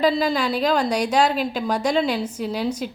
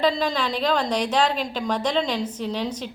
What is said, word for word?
ಅನ್ನ ನಾನೀಗ ಒಂದು ಐದಾರು ಗಂಟೆ ಮೊದಲು ನೆನೆಸಿ ನೆನೆಸಿಟ್ಟು